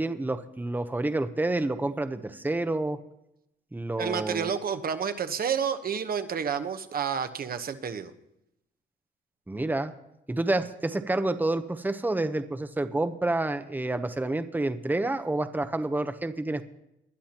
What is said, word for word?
¿Lo, lo fabrican ustedes? ¿Lo compran de tercero? Lo... El material lo compramos de tercero y lo entregamos a quien hace el pedido. Mira, ¿y tú te, te haces cargo de todo el proceso, desde el proceso de compra, eh, almacenamiento y entrega, o vas trabajando con otra gente y tienes